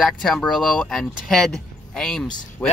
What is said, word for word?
Zach Tamburello and Ted Ames with